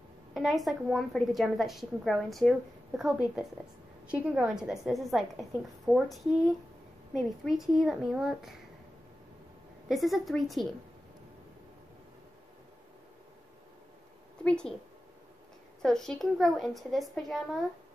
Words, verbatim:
a nice, like, warm, pretty pajamas that she can grow into. Look how big this is. She can grow into this. This is, like, I think four T, maybe three T. Let me look. This is a three T. three T. So she can grow into this pajama